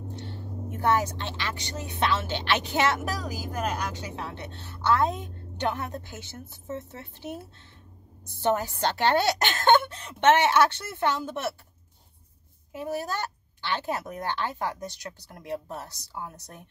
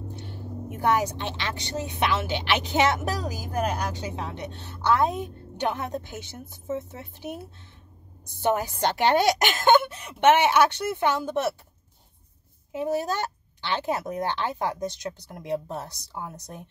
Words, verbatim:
You guys, I actually found it. I can't believe that I actually found it. I don't have the patience for thrifting, so I suck at it. But I actually found the book. Can you believe that? I can't believe that. I thought this trip was going to be a bust, honestly.